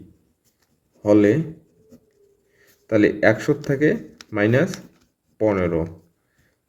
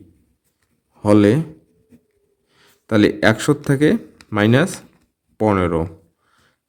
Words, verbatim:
হলে তাহলে একশো থেকে মাইনাস পনেরো,